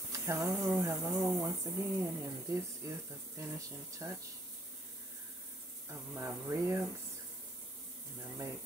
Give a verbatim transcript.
Hello, hello once again, and this is the finishing touch of my ribs, and I made